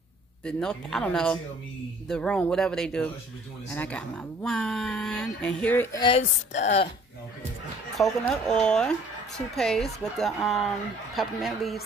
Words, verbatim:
the North, I don't know, the room, whatever they do. And I got my wine. And here is the coconut oil toothpaste with the um peppermint leaves